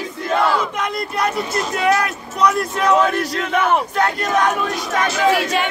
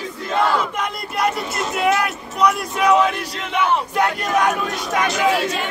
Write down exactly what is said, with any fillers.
Tá ligado que tem, pode ser original. Segue lá no Instagram.